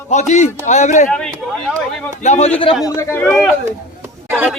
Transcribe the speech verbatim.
ਫੌਜੀ ਆਇਆ ਵੀਰੇ ਲੈ ਫੌਜੀ ਤੇਰਾ ਫੋਨ ਦਾ ਕੈਮਰਾ